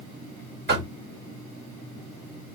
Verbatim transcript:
(no speech)